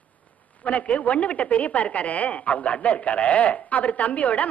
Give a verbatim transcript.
உனக்கு ஒண்ணு விட்ட பெரியப்பா இருக்காரு, அவங்க அண்ணன் இருக்காரு, அவர் தம்பியோட